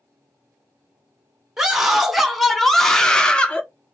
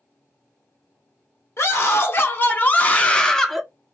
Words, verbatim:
No, Colorado! Ah!